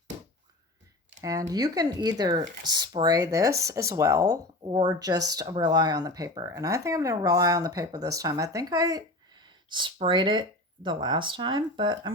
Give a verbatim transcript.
And you can either spray this as well or just rely on the paper. And I think I'm going to rely on the paper this time. I think I sprayed it the last time, but I'm